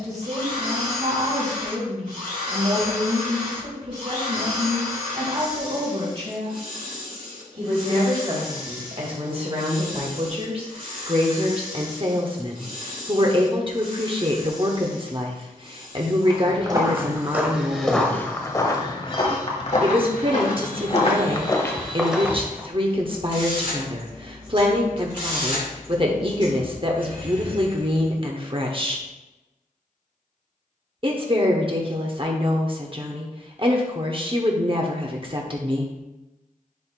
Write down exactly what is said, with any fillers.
At the same time my eyes failed me, a mortal weakness took possession of me, and I fell over a chair. He was never so happy as when surrounded by butchers, graziers, and salesmen who were able to appreciate the work of his life and who regarded it as a minor work. It was pretty to see the way in which the three conspired together, planning and plotting with an eagerness that was beautifully green and fresh. "It's very ridiculous, I know," said Johnny, "and of course she would never have accepted me."